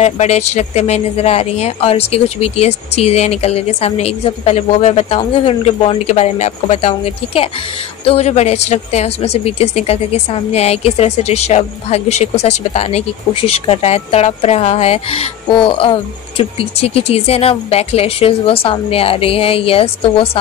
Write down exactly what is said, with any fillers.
बड़े अच्छे लगते हुए नज़र आ रही हैं और उसकी कुछ बीटीएस चीज़ें निकल करके सामने आई। सबसे पहले वो मैं बताऊँगी, फिर उनके बॉन्ड के बारे में आपको बताऊँगी, ठीक है। तो वो जो बड़े अच्छे लगते हैं उसमें से बीटीएस निकल करके सामने आए। किस तरह से ऋषभ भाग्यश्री को सच बताने की कोशिश कर रहा है, तड़प रहा है। वो जो पीछे की चीज़ें ना बैकलैशेस वो सामने आ रही हैं, यस तो वो